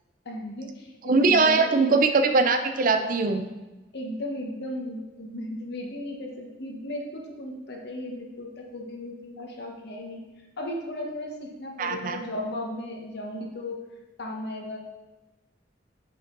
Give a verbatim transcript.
तुम भी आओ यार, तुमको भी कभी बना के खिलाती हूँ। एकदम एकदम। मैं तो वेट ही नहीं कर सकती। मेरे को तो तुमको पता ही है, मेरे को उतना कुकिंग वुकिंग का शौक है नहीं। अभी थोड़ा थोड़ा सीखना हाँ पड़ेगा, हाँ। जॉब वॉब में जाऊंगी तो काम आएगा।